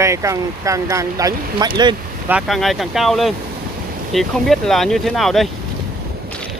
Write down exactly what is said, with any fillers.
Ngày càng càng càng đánh mạnh lên và càng ngày càng cao lên thì không biết là như thế nào đây.